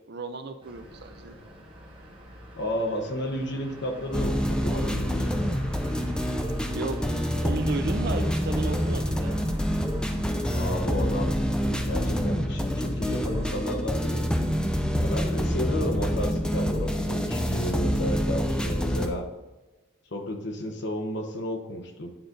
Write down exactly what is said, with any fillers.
Roman okuyorum sadece. Aa, Hasan Ali Yücel'in kitapları okudun mu? Yok. Onu duydum da kitabını okumuştum. Aa, bu adam yani şimdi çok iyi bir masallarla ben de seviyorum o tarz kitapları. Mesela Sokrates'in savunmasını okumuştum.